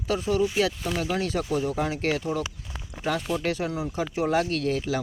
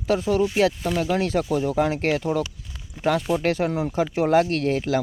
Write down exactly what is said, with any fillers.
સત્તરસો રૂપિયા જ તમે ગણી શકો છો, કારણ કે થોડોક ટ્રાન્સપોર્ટેશનનો ખર્ચો લાગી જાય એટલા